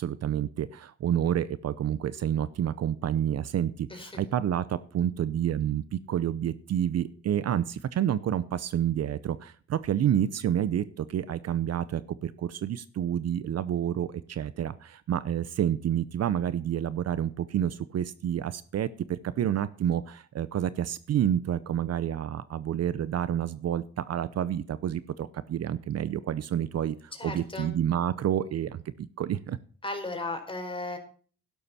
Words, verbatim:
Assolutamente onore e poi comunque sei in ottima compagnia. Senti, hai parlato appunto di, ehm, piccoli obiettivi e anzi facendo ancora un passo indietro, proprio all'inizio mi hai detto che hai cambiato, ecco, percorso di studi, lavoro, eccetera. Ma, ehm, sentimi, ti va magari di elaborare un pochino su questi aspetti per capire un attimo, ehm, cosa ti ha spinto, ecco, magari a a voler dare una svolta alla tua vita, così potrò capire anche meglio quali sono i tuoi Certo. obiettivi macro e anche piccoli. Allora, ehm